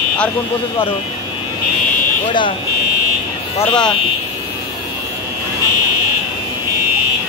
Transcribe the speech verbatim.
আর কোন প্রসেস পারো ওটা পারবা